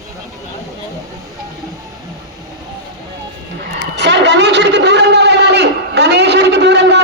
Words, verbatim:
sir గణేశుడికి దూరంగా వెళ్ళాలి, గణేశుడికి దూరంగా